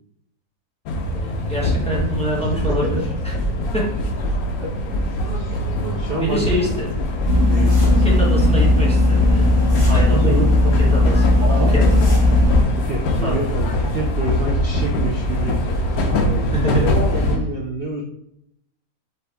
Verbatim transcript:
Gerçekten bunu ayarlamış olabilir. Bir de şey istedi. Phuket Adası'na gitmek istedi. Aynen. Phuket Adası. Phuket. Tabii. Phuket doğrudan çiçekmiş gibi.